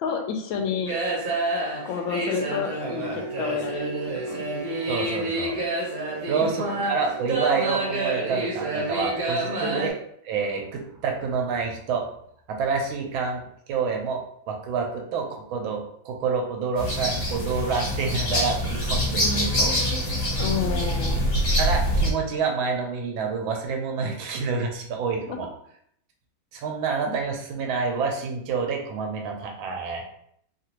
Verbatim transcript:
と一緒に行動するといい結果を得られる。ろうそくからお祝いを思い浮かべた方はポジティブで、えー、屈託のない人、新しい環境へもワクワクと心、心躍らせ踊らせながら飛び込んでいると。ただ気持ちが前のめりになる忘れ物や聞き逃しが多いかも。そんなあなたにおすすめな愛は慎重でこまめな